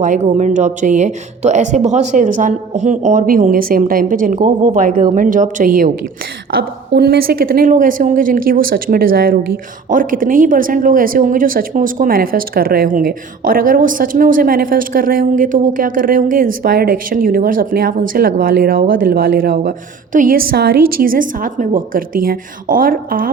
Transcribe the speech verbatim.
Why government job चाहिए, तो ऐसे बहुत से इंसान हों और भी होंगे सेम टाइम पे जिनको वो वाई गवर्नमेंट जॉब चाहिए होगी। अब उनमें से कितने लोग ऐसे होंगे जिनकी वो सच में डिज़ायर होगी, और कितने ही परसेंट लोग ऐसे होंगे जो सच में उसको मैनिफेस्ट कर रहे होंगे। और अगर वो सच में उसे मैनिफेस्ट कर रहे होंगे तो वो क्या कर रहे होंगे, इंस्पायर्ड एक्शन यूनिवर्स अपने आप उनसे लगवा ले रहा होगा, दिलवा ले रहा होगा। तो ये सारी चीज़ें साथ में वर्क करती हैं। और आप